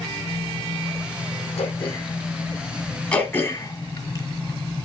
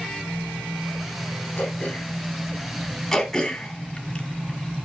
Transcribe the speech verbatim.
(no speech)